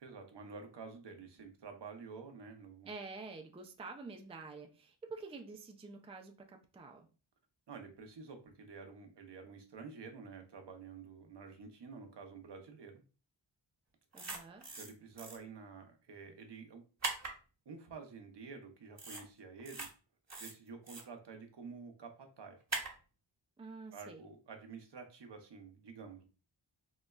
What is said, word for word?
Exato, mas não era o caso dele, ele sempre trabalhou, né, no É, ele gostava mesmo da área. E por que que ele decidiu, no caso, ir pra capital? Não, ele precisou, porque ele era um ele era um estrangeiro, né, trabalhando na Argentina, no caso um brasileiro. Aham. Então ele precisava ir na eh, ele um um fazendeiro que já conhecia ele, decidiu contratar ele como capataz. Ah, sei. Cargo administrativo, assim, digamos.